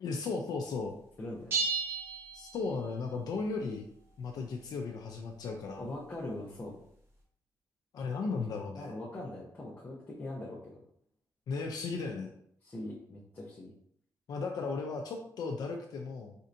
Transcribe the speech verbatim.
いや、そうそうそう。するんだよ。そうなのよ。なんかどんよりまた月曜日が始まっちゃうかあ、ら、わかるわ、そあれ何なんだろうう。多分ね。わかんない。多分科学的なんだろうけど。ね、不思議だよね。不思議。めっちゃ不思議。まあだから俺はちょっとだるくても、